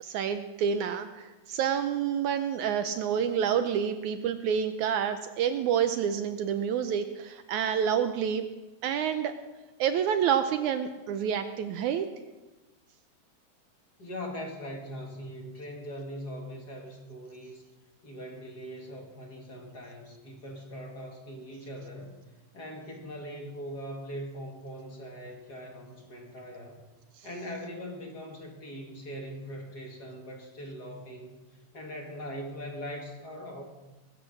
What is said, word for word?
sighed Tena. Someone uh, snoring loudly, people playing cards, young boys listening to the music uh, loudly, and everyone laughing and reacting, right? Yeah, that's right, Jhansi. Train journeys always have stories, even delays are funny sometimes. People start asking each other, and kitna late hoga, platform kaun sa hai, kya announcement aaya? And everyone becomes a team, sharing frustration but still laughing. And at night, when lights are off,